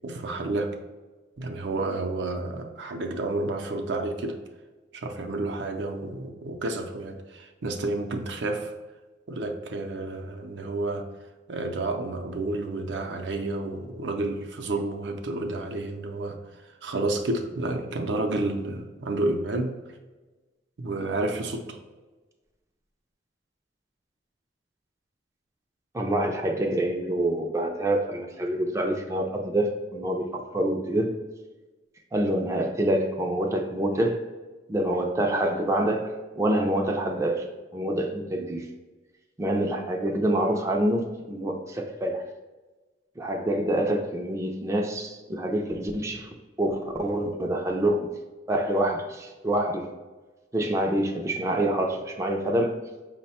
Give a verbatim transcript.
فحلاق. يعني هو هو حاجة كده عمره ما بيعرف يرد عليه كده، مش عارف يعمل له حاجة و- وكسفه يعني. ناس تانية ممكن تخاف، يقول لك آه، إن هو آه، دعاء مقبول ودعا عليا، وراجل في ظلم وهيبدأ يدعي عليه إن هو خلاص كده. لا، كان ده راجل عنده إيمان وعارف يصده. أما الحجاج لأنه بعدها لما كان بيرد عليه فيها رد دافع إن هو بيكفره وكده، قال له أنا هقتلك وأموتك موتة ده موتها لحد بعدك، وأنا هموتك لحد قبلك، هموتك موتة جديدة. مع إن الحجاج ده معروف عنه إنه سفاح. الحجاج ده قتل كمية ناس. الحجاج كان بيمشي في الكوفة أول ما دخل لهم رايح لوحده، لوحده، مفيش معاه جيش، مفيش معاه أي حرس، مفيش معاه أي خدم.